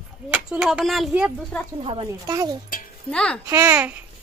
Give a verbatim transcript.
एक चूल्हा बना लिए, अब दूसरा चूल्हा बनेगा। कहाँ गई? ना हाँ